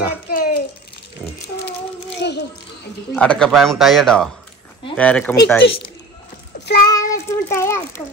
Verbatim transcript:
അടക്കപ്പായ മിഠായി കേട്ടോ, പേരക്ക മിഠായി.